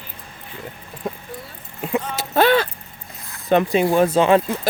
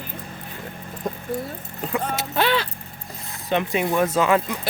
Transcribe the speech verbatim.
Ah! Something was on.